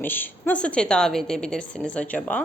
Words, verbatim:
Nasıl tedavi edebilirsiniz acaba?